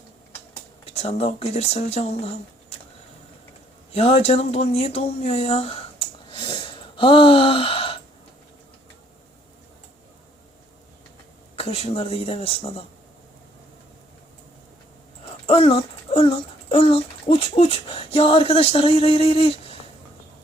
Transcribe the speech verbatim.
Bir tane daha gelirse öleceğim Allah'ım. Ya canım dol niye dolmuyor ya? Ah. Kır şunları da gidemesin adam. Öl lan, öl lan, öl lan. Uç, uç. Ya arkadaşlar hayır, hayır, hayır, hayır.